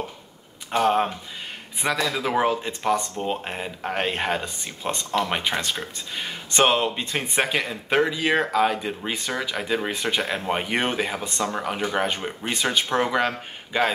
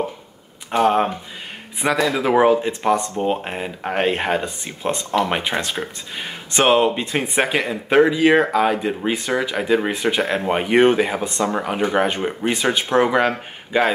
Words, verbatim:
Um, it's not the end of the world, it's possible, and I had a C plus on my transcript. So between second and third year, I did research. I did research at N Y U. They have a summer undergraduate research program. Guys,